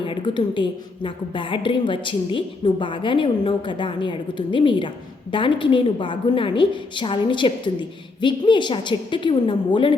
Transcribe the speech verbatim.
అడుగుతుంటే నాకు bad dream వచ్చింది, నువ్వు బాగానే ఉన్నావు కదా అని అడుగుతుంది మీరా. దానికి నేను బాగున్నా అని శాలిని చెప్తుంది. విఘ్నేష్ ఆ చెట్టుకి ఉన్న మూలను